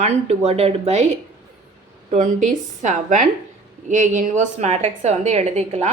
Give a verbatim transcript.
one divided by twenty-seven. A inverse matrix வந்து எழுதிக்கலாம்.